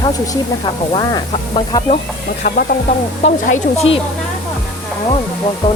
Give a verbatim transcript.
เข้าชูชีพนะคะเพราะว่าบังคับเนาะบังคับว่าต้องต้องต้องใช้ชูชีพอ๋อวางตัว